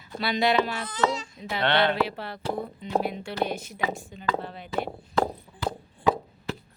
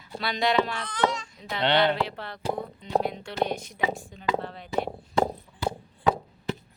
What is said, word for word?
మందారమాకు, ఇంత కరివేపాకు, మెంతులు వేసి దంచుతున్నాడు బావ అయితే.